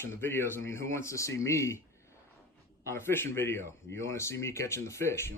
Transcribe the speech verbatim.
the videos. I mean, who wants to see me on a fishing video? You want to see me catching the fish. You know?